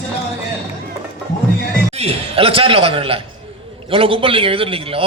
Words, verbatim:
எல்லாம் சேர்ல உட்காந்துருங்களா எவ்வளவு கும்பல் நீங்க எதிர்லீங்களா